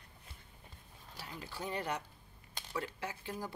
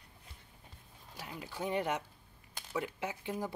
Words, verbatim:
Time to clean it up. Put it back in the bowl.